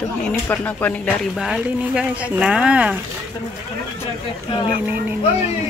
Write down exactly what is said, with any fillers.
Tuh, ini pernak-pernik dari Bali nih guys. Nah, ini ini ini ini.